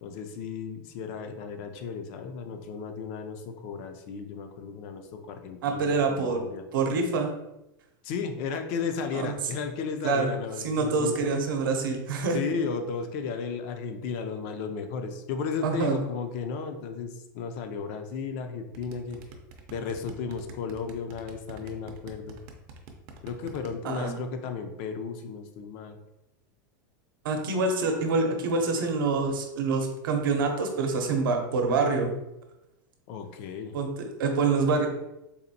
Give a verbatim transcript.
Entonces sí, sí era, era, era chévere, ¿sabes? A nosotros más de una vez nos tocó Brasil, yo me acuerdo que una vez nos tocó Ah, pero Argentina, era por, Colombia. por rifa. Sí, era el que les Ah, saliera, era sí, el que les saliera, claro, ¿no? si no todos querían ser Brasil. Sí, o todos querían el Argentina, los más, los mejores. Yo por eso te digo, Ajá. como que no, entonces nos salió Brasil, Argentina, que de resto tuvimos Colombia una vez también, me acuerdo. Creo que fueron, una vez creo Ah, que también Perú, si no estoy mal. aquí igual se, igual, aquí igual se hacen los, los campeonatos, pero se hacen ba- por barrio. Ok. Ponte, eh, pues en los barrios.